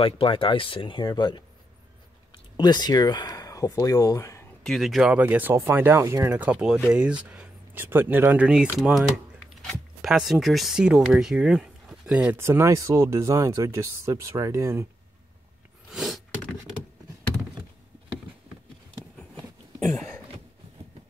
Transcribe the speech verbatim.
like black ice in here, but this here hopefully will do the job. I guess I'll find out here in a couple of days. Just putting it underneath my passenger seat over here. It's a nice little design, so it just slips right in.